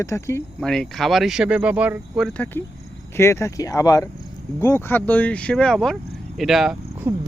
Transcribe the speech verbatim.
থাকি, মানে খাবার হিসেবে ব্যবহার করে থাকি, খেয়ে থাকি, আবার গো খাদ্য হিসেবে আবার এটা খুব